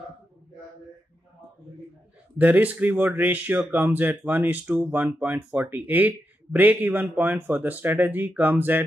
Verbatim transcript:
The risk-reward ratio comes at one is to one point four eight. Break-even point for the strategy comes at